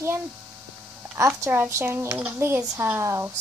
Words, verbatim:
p m after I've shown you Leah's house.